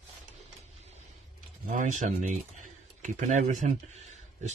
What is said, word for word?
Nice and neat, keeping everything as